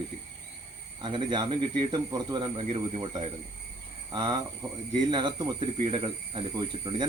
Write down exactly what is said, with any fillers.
കിട്ടി. അങ്ങനെ ജാമ്യം കിട്ടിയിട്ടും പുറത്തു വരാൻ ഭയങ്കര ബുദ്ധിമുട്ടായിരുന്നു. ആ ജയിലിനകത്തും ഒത്തിരി പീഡകൾ അനുഭവിച്ചിട്ടുണ്ട്. ഞാൻ